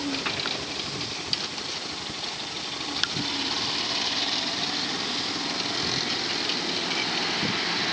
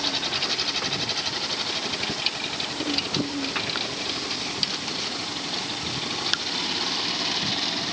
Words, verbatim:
(no speech)